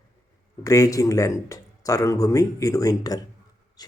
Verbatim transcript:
Grazing land, চারণভূমি in winter.